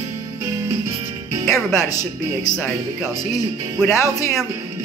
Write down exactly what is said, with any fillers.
Everybody should be excited because he, without him,